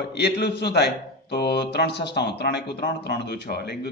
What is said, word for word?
એટલું જ શું થાય તો ત્રણ સસ્તામાં ત્રણ એકુ ત્રણ ત્રણ દુ છ એટલે